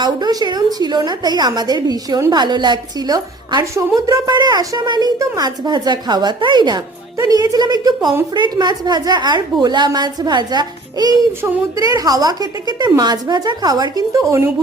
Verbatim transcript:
ক্রাউডও সেরকম ছিল না, তাই আমাদের ভীষণ ভালো লাগছিল। আর সমুদ্র পাড়ে আসা মানেই তো মাছ ভাজা খাওয়া, তাই না? তো নিয়েছিলাম একটু পমফ্রেট মাছ ভাজা আর ভোলা মাছ ভাজা। এই সমুদ্রের হাওয়া খেতে খেতে মাছ ভাজা খাওয়ার কিন্তু অনুভূতি